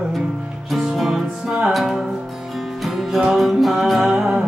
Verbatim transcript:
Just one smile, change all of my